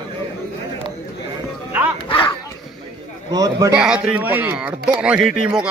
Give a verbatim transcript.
बहुत बढ़िया बेहतरीन पकड़ दोनों ही टीमों का।